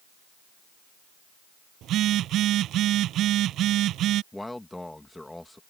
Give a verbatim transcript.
Wild dogs are also